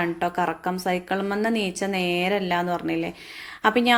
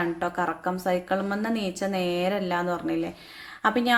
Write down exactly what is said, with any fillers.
കേട്ടോ കറക്കം സൈക്കിളുമെന്ന് നീച്ച നേരല്ല എന്ന് പറഞ്ഞില്ലേ. അപ്പം ഞാൻ